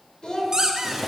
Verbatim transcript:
Yes.